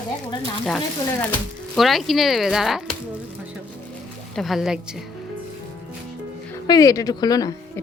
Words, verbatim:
ওরাই কিনে দেবে, দাঁড়া, এটা ভালো লাগছে। ওই এটা একটু খোলো না।